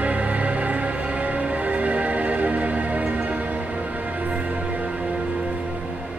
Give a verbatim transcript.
(no speech)